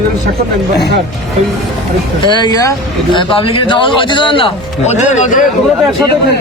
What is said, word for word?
পাবলিকের জমা করতে দেন না।